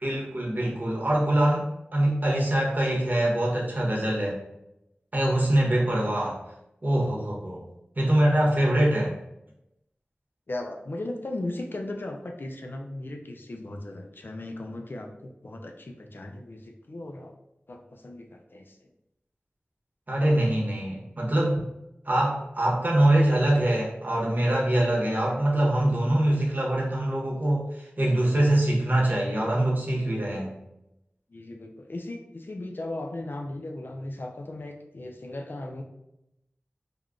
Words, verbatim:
बिल्कुल, बिल्कुल। और गुलाम अली अली साहब का एक है, बहुत अच्छा गजल है, ए हुस्न बेपरवाह। ओ हो हो हो ये तो मेरा फेवरेट है। क्या बात, मुझे लगता है म्यूजिक के अंदर जो आपका टेस्ट है ना, वो मेरे टेस्ट से बहुत ज्यादा अच्छा है। मैं ये कहूंगा कि आपको बहुत अच्छी पहचान है म्यूजिक की, और आप काफी पसंद भी करते हैं इसे। अरे नहीं नहीं, मतलब आप आपका नॉलेज अलग है और मेरा भी अलग है, और मतलब हम दोनों म्यूजिक लवर है, तो हम लोगों को एक दूसरे से सीखना चाहिए, और हम लोग सीख भी रहे हैं। जी जी बिल्कुल। इसी इसी बीच अब आपने नाम ले लिया गुलाम अली साहब का, तो मैं एक ये सिंगर का नाम लूँ।